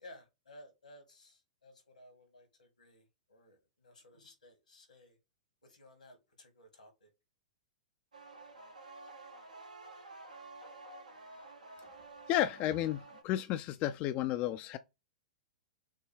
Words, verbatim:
Yeah, that that's that's what I would like to agree, or you know, sort of stay, say with you on that particular topic. Yeah, I mean, Christmas is definitely one of those